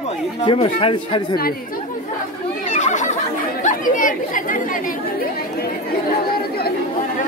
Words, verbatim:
केमा सारी सारी सारी